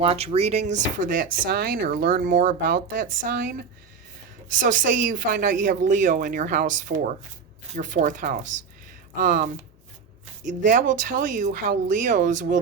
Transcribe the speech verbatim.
watch readings for that sign or learn more about that sign. So say you find out you have Leo in your house four, your fourth house. Um, that will tell you how Leos will